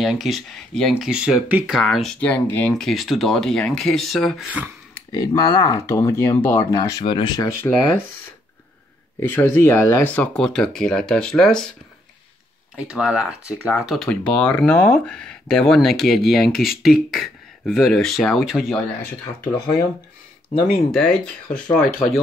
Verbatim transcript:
Ilyen kis, ilyen kis pikáns, gyengén kis, tudod, ilyen kis... Én már látom, hogy ilyen barnás-vöröses lesz. És ha ez ilyen lesz, akkor tökéletes lesz. Itt már látszik, látod, hogy barna, de van neki egy ilyen kis tikk vöröse, úgyhogy jaj, leesett háttól a hajam. Na mindegy, most rajt hagyom.